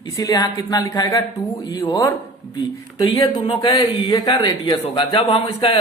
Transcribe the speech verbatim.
इसीलिए यहाँ कितना लिखाएगा टू ई और बी। तो ये दोनों का ये का रेडियस होगा। जब हम इसका